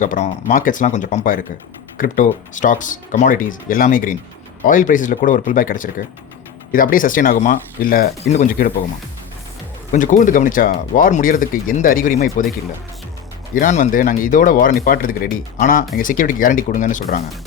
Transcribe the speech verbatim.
அப்புறம் மார்க்கெட்ஸ்லாம் கொஞ்சம் பம்ப் ஆயிருக்கு. கிரிப்டோ, ஸ்டாக்ஸ், கமாடிட்டிஸ் எல்லாமே க்ரீன். ஆயில் ப்ரைஸில் கூட ஒரு புல் பேக் கிடச்சிருக்கு. இது அப்படியே சஸ்டெயின் ஆகுமா இல்லை இன்னும் கொஞ்சம் கீழே போகுமா? கொஞ்சம் கூர்ந்து கவனிச்சா வார் முடியறதுக்கு எந்த அறிகுறியுமே இப்போதைக்கு இல்லை. ஈரான் வந்து நாங்கள் இதோட வாரை நிப்பாட்டுறதுக்கு ரெடி, ஆனால் எங்கள் செக்யூரிட்டி கேரண்டி கொடுங்கன்னு சொல்கிறாங்க.